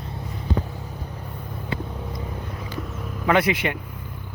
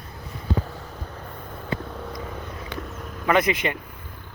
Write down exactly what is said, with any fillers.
മടശിഷ്യൻ.